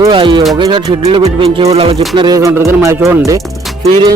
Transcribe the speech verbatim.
అవి ఒకేసారి షెడ్యూల్లో పెట్టి పెంచేవాళ్ళు అలా చెప్తున్నారు రేస్ ఉంటుంది కానీ మాకు చూడండి ఫ్రీ